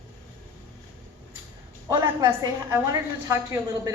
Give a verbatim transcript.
Hola clase, I wanted to talk to you a little bit